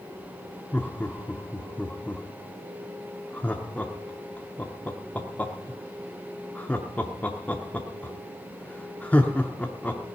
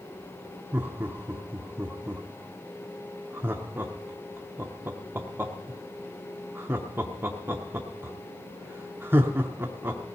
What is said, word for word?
(no speech)